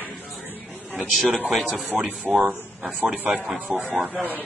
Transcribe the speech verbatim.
That should equate to forty-four or forty-five point four four.